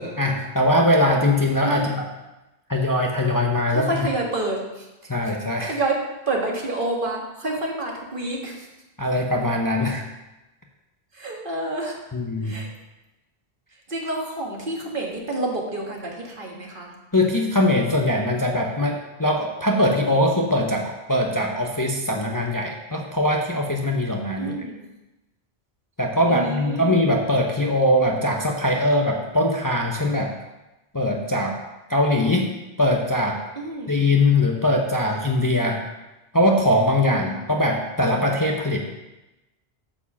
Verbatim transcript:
อ่ะแต่ว่าเวลาจริงๆแล้วอาจจะแบบทยอยทยอยมาแล้วค่อยๆทยอยเปิดใช่ใช่ทยอยเปิด ไอ พี โอ มาค่อยๆมาทุกวีคอะไรประมาณนั้นเออจริงแล้วของที่เขมรนี่เป็นระบบเดียวกันกับที่ไทยไหมคะคือที่เขมรส่วนใหญ่มันจะแบบมันเราถ้าเปิด พี โอ ก็คือเปิดจากเปิดจากออฟฟิศสำนักงานใหญ่เพราะว่าที่ออฟฟิศมันมีโรงงานอยู่แต่ก็แบบก็มีแบบเปิด พี โอ แบบจากซัพพลายเออร์แบบต้นทางเช่นแบบเปิดจากเกาหลีเปิดจากจีนหรือเปิดจากอินเดียเพราะว่าของบางอย่างก็แบบแต่ละประเทศผลิต